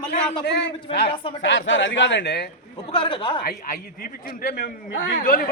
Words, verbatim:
sir sir అది కాదండి ఒప్పుకారు కదా అవి తీపిచ్చి ఉంటే మేము